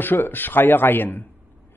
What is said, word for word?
Schreiereien.